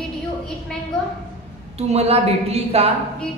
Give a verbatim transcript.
Did you eat mango? तू मला भेटली का? Did